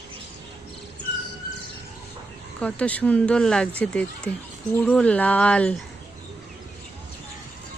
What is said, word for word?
কত সুন্দর লাগছে দেখতে, পুরো লাল।